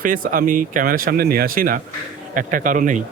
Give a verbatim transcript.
face আমি ক্যামেরার সামনে নিয়ে আসি না একটা কারণেই,